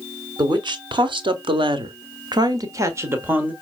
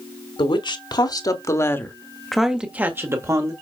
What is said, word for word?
The witch tossed up the ladder, trying to catch it upon the